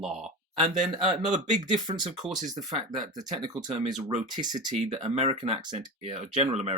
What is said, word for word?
law. And then uh, another big difference, of course, is the fact that the technical term is rhoticity, that American accent, you know, general American